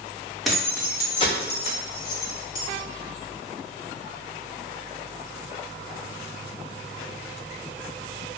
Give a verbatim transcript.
(no speech)